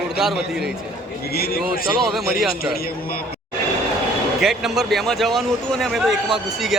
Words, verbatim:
જોરદાર વધી રહી છે. તો ચલો હવે મળીએ અંદર. ગેટ નંબર બે માં જવાનું હતું અને અમે તો એકમાં ઘૂસી ગયા.